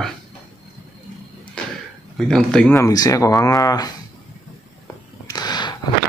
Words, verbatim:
Mình đang tính là mình sẽ có